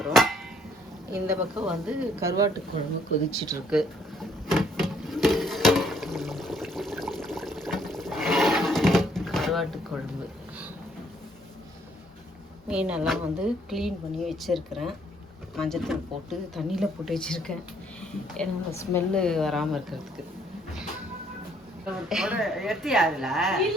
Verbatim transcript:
இந்த பக்கம் வந்து கருவாட்டு குழம்பு கொதிச்சிட்ருக்கு. கருவாட்டு குழம்பு மீனெல்லாம் வந்து க்ளீன் பண்ணி வச்சுருக்கிறேன். மஞ்சத்தூள் போட்டு தண்ணியில் போட்டு வச்சுருக்கேன், ஏன்னா அந்த ஸ்மெல்லு வராமல் இருக்கிறதுக்கு.